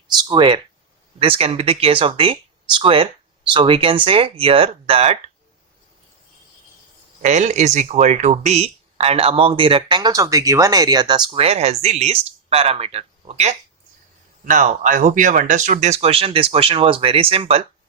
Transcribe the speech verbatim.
square. This can be the case of the square. So we can say here that L is equal to B, and among the rectangles of the given area, the square has the least parameter. Okay. Now I hope you have understood this question. This question was very simple.